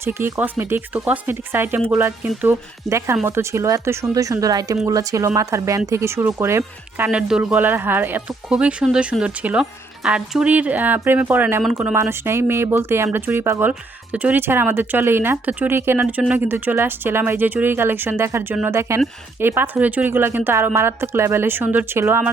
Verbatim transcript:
হচ্ছে কি কসমেটিক্স। তো কসমেটিক্স আইটেমগুলো কিন্তু দেখার মতো ছিল, এত সুন্দর সুন্দর আইটেমগুলো ছিল, মাথার ব্যান্ড থেকে শুরু করে কানের দুল, গলার হার, এত খুবই সুন্দর সুন্দর ছিল। আর চুড়ির প্রেমে পড়ে না এমন কোনো মানুষ নেই, মেয়ে বলতেই আমরা চুড়ি পাগল, তো চুড়ি ছাড়া আমাদের চলেই না। তো চুড়ি কেনার জন্য কিন্তু চলে আসছিলাম এই যে চুড়ির কালেকশন দেখার জন্য। দেখেন এই পাথরের চুড়িগুলো কিন্তু আরও মারাত্মক লেভেলের সুন্দর ছিল। আমার